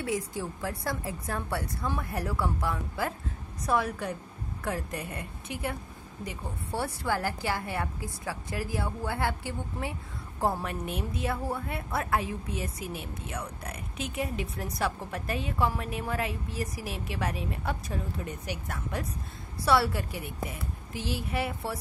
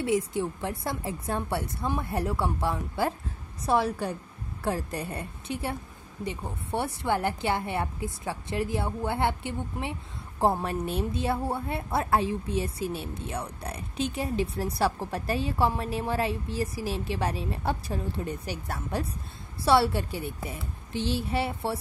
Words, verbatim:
Base के ऊपर some examples हम हेलो कंपाउंड पर सॉल्व कर करते हैं। ठीक है, देखो फर्स्ट वाला क्या है, आपके स्ट्रक्चर दिया हुआ है आपके बुक में, कॉमन नेम दिया हुआ है और आई U P S C name दिया होता है। ठीक है, डिफरेंस आपको पता ही है कॉमन नेम और आई U P S C name के बारे में। अब चलो थोड़े से एग्जांपल्स सॉल्व करके देखते हैं। तो ये है फर्स्ट